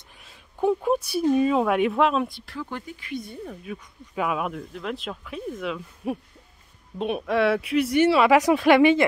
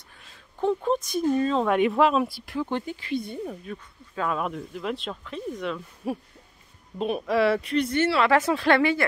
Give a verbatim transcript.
qu'on continue. On va aller voir un petit peu côté cuisine. Du coup, je vais avoir de, de bonnes surprises. Bon, euh, cuisine, on va pas s'enflammer.